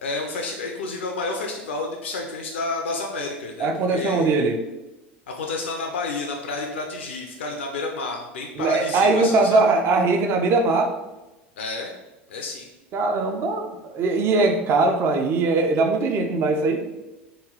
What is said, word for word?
É um festival, inclusive é o maior festival de Psytrance da, das Américas, né? Acontece onde ele? Acontece lá na Bahia, na praia de Pratigi, fica ali na beira-mar, bem paradisíaco. Aí no caso a rede é na beira-mar? É, é sim. Caramba! E, e é caro pra ir, é, dá muita gente mais isso aí?